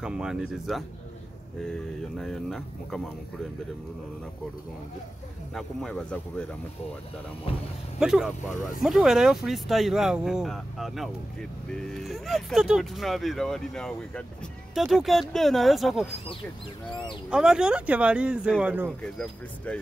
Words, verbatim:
kamaniriza eh yonna yonna mukama mukulembere mu luno lunako olulungi nakumwebaza kubeera muko waddala mwana mutuweerayo freestyle awo nawo kedde kati tunabira wali nawe kati tatukedde naye soko okedde nawe abantu era ke balinze wano